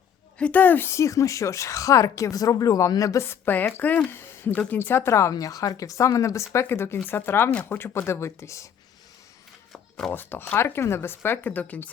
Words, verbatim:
Вітаю всіх, ну що ж, Харків зроблю вам небезпеки до кінця травня. Харків, саме небезпеки до кінця травня, хочу подивитись. Просто Харків, небезпеки до кінця